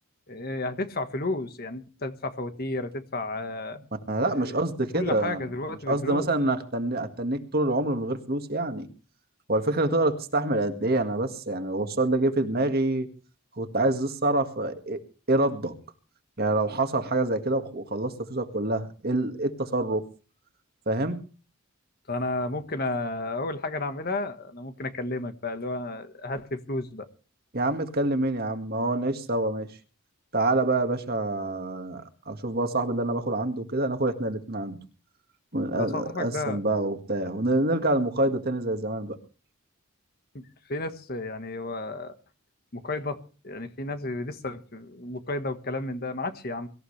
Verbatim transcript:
آآ هتدفع فلوس، يعني أنت هتدفع فواتير، هتدفع آآ ما أنا لا مش قصدي كل كده، حاجة مش دلوقتي قصدي مثلا بفلوس. انك تن- اتنيك طول العمر من غير فلوس يعني. هو الفكره تقدر تستحمل قد ايه؟ انا بس يعني هو السؤال ده جه في دماغي، كنت عايز بس اعرف ايه إيه ردك. يعني لو حصل حاجه زي كده وخ- وخلصت فلوسك كلها، ايه ال- إيه التصرف؟ فاهم؟ فأنا ممكن أ أول حاجة أنا أعملها، أنا ممكن أكلمك بقى اللي هو هات لي فلوس بقى. يا عم اتكلم مين يا عم، هو نعيش سوا ماشي. تعالى بقى يا باشا، اشوف بقى صاحبي اللي انا باكل عنده كده، ناكل احنا الاتنين عنده، ده صاحبك ونقسم ده بقى وبتاع، ونرجع للمقايضة تاني زي زمان بقى. في ناس يعني هو مقايضة، يعني في ناس لسه في مقايضة والكلام من ده ما عادش يا عم.